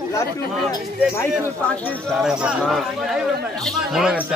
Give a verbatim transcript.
सारे